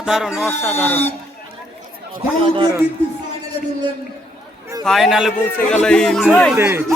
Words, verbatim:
অসাধারণ অসাধারণ অসাধারণ ফাইনালে পৌঁছে গেল এই মুহূর্তে।